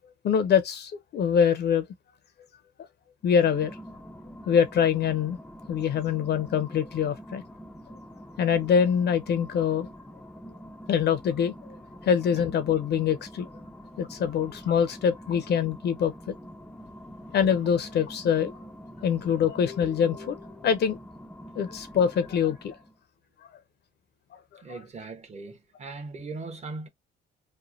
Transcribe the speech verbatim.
You know, that's where uh, we are aware, we are trying, and we haven't gone completely off track. And at the end, I think uh, end of the day, health isn't about being extreme. It's about small step we can keep up with. And if those steps uh, include occasional junk food, I think it's perfectly okay. Exactly. And you know, some